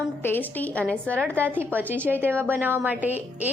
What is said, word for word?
tasty અને સરળતાથી પચી જાય તેવા બનાવવા માટે એક